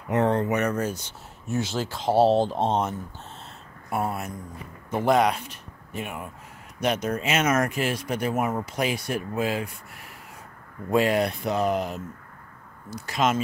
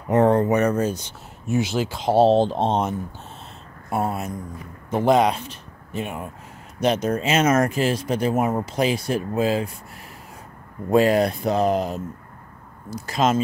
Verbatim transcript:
or whatever it's usually called on on the left, you know, that they're anarchists, but they want to replace it with with um, communist